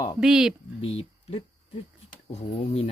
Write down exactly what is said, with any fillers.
บีบบีบลึกโอ้โหมี